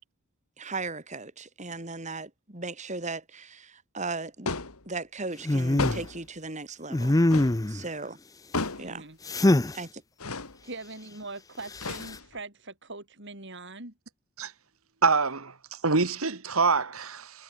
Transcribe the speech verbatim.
hire a coach, and then that make sure that uh, that coach can mm-hmm. take you to the next level. Mm-hmm. So, yeah. Mm-hmm. I think. Do you have any more questions, Fred, for Coach Mignon? Um, we should talk